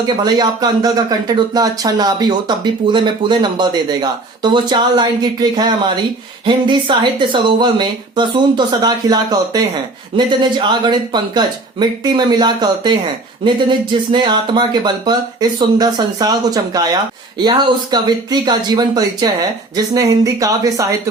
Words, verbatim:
कि भले ही आपका अंदर का कंटेंट उतना अच्छा ना भी हो तब भी पूरे में पूरे नंबर दे देगा। तो वो चार लाइन की ट्रिक है हमारी। हिंदी साहित्य सरोवर में प्रसून तो सदा खिला करते हैं, नित निज अगणित पंकज मिट्टी में मिला करते हैं, नित निज जिसने आत्मा के बल पर इस सुंदर संसार को चमकाया। यह उस कवित्री का जीवन परिचय है जिसने हिंदी काव्य साहित्य